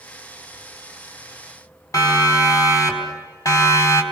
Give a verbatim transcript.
(no speech)